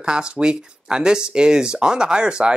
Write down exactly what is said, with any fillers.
past week, and this is on the higher side.